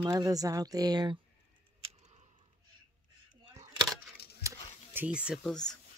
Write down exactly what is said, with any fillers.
Mothers out there, tea sippers,